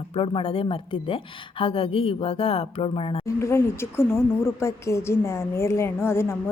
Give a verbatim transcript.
Upload ಮಾಡೋದೇ ಮರ್ತಿದ್ದೆ, ಹಾಗಾಗಿ ಇವಾಗ ಅಪ್ಲೋಡ್ ಮಾಡೋಣ. ನಿಜಕ್ಕೂ ನೂರು ರೂಪಾಯಿ ಕೆ ಜಿ ನೇರಳೆ ಹಣ್ಣು, ಅದು ನಮ್ಮ